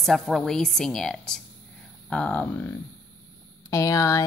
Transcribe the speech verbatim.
of releasing it. Um, and